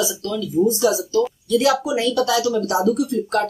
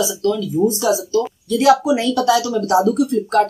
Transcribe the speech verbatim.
सकते हो, यूज कर सकते हो। यदि आपको नहीं पता है तो मैं बता दूं कि फ्लिपकार्ट